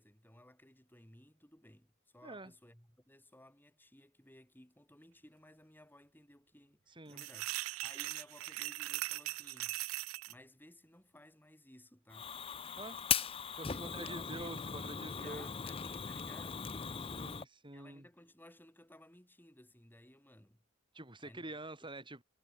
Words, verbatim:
Então ela acreditou em mim, tudo bem. Só a É, pessoa errada é só a minha tia que veio aqui e contou mentira, mas a minha avó entendeu que é sim. verdade. Aí a minha avó pegou e virou e falou assim: mas vê se não faz mais isso, tá? Ah, fosse contradizer, outro, contradizer. Exato, tá ligado? Sim, E ela sim. ainda continua achando que eu tava mentindo, assim. Daí, mano. Tipo, ser Aí no criança, né? Tipo.